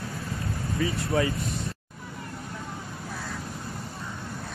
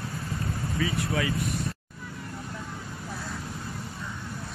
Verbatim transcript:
beach vibes.